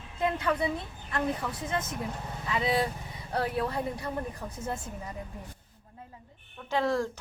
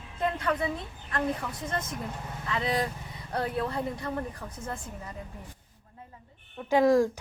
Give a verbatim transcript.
ten थाउजेंडनि आंनि खावसे जासिगोन आरो इयावहाय नोंथांमोननि खावसे जासिगोन आरो बे नायलांदो टटेल